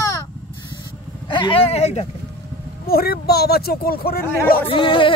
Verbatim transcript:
এই দেখেন ওরে বাবা চকল করে